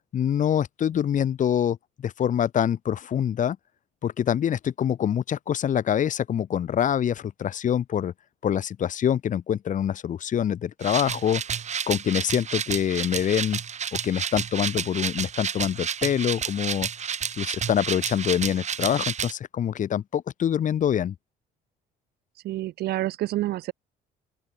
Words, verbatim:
no estoy durmiendo de forma tan profunda, porque también estoy como con muchas cosas en la cabeza, como con rabia, frustración por, por la situación, que no encuentran una solución desde el trabajo, con que me siento que me ven o que me están tomando por un- me están tomando el pelo, como si se están aprovechando de mí en el trabajo, entonces como que tampoco estoy durmiendo bien. Sí, claro, es que son demasiadas.